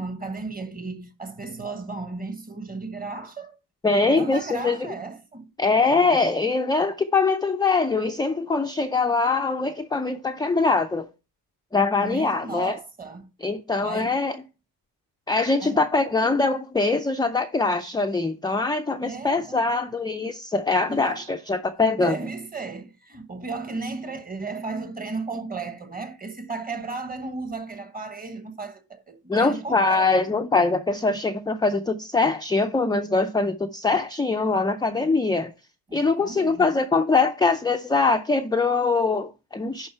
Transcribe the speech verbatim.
uma academia que as pessoas vão e vêm suja de graxa. Vem, vem Tanta suja graxa de... é essa? É, e é equipamento velho. E sempre quando chega lá, o equipamento tá quebrado. Para variar, né? Nossa. Então, É, é... A gente tá pegando é o peso já da graxa ali. Então, ai, tá mais é, pesado isso. É a graxa que a gente já tá pegando. deve ser. O pior é que nem tre- eh, faz o treino completo, né? Porque se tá quebrado, aí não usa aquele aparelho, não faz o tre- o Não treino completo. faz, não faz. A pessoa chega para fazer tudo certinho. Eu, pelo menos, gosto de fazer tudo certinho lá na academia. E não consigo fazer completo, porque às vezes, ah, quebrou. A gente